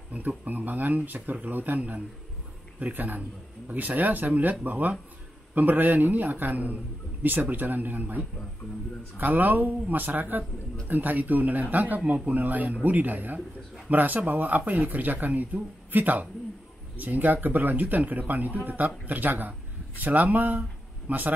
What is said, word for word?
untuk pengembangan sektor kelautan dan perikanan. Bagi saya, saya melihat bahwa pemberdayaan ini akan bisa berjalan dengan baik kalau masyarakat, entah itu nelayan tangkap maupun nelayan budidaya, merasa bahwa apa yang dikerjakan itu vital, sehingga keberlanjutan ke depan itu tetap terjaga. Selama masyarakat